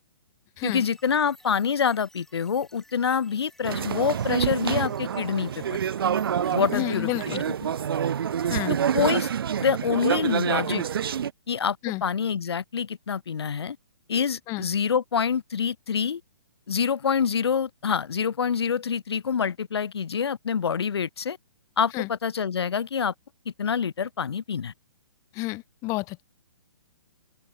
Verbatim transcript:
क्योंकि हुँ। जितना आप पानी ज़्यादा पीते हो, उतना भी प्रेश वो प्रेशर भी आपके किडनी पे पड़ेगा, वाटर हुँ, बिल्कुल। प्यूरिफिकेशन। तो हुँ, कोई द ओनली लॉजिक कि आपको हुँ, पानी एग्ज़ैक्टली कितना पीना है is hmm, zero point three three zero point zero हाँ, zero point zero three three को मल्टीप्लाई कीजिए अपने बॉडी वेट से, आपको हुँ, पता चल जाएगा कि आपको कितना लीटर पानी पीना है। हुँ, बहुत अच्छा।